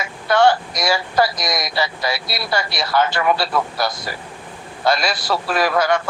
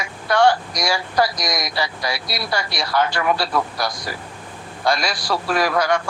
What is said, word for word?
একটা এ একটা এ একটা তিনটা কি হার্টের মধ্যে ঢুকতে আছে, তাহলে সুপ্রিয় ভাইরা